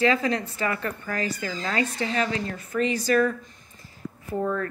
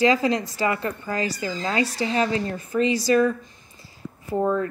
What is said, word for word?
Definite stock up price. They're nice to have in your freezer for